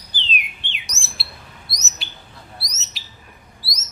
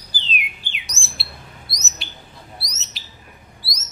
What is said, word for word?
(no speech)